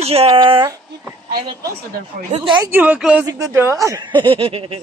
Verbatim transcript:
I will close the door for you. Thank you for closing the door.